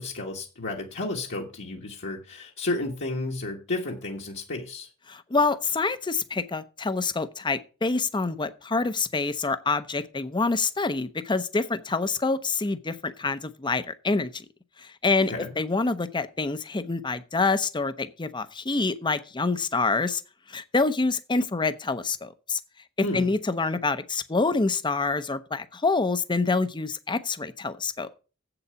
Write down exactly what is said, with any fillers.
skeles- rather telescope to use for certain things or different things in space? Well, scientists pick a telescope type based on what part of space or object they want to study because different telescopes see different kinds of light or energy. And if Okay. they want to look at things hidden by dust or that give off heat, like young stars, they'll use infrared telescopes. If they Hmm. need to learn about exploding stars or black holes, then they'll use X ray telescopes.